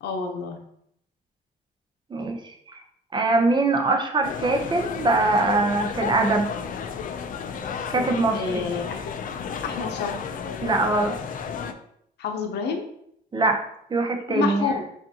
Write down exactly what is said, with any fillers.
اه والله. ماشي. آه مين أشهر كاتب آه في الأدب؟ كاتب مصري. آه، احمد شوقي. لا غلط. حافظ ابراهيم. لا، في واحد تاني. محفوظ.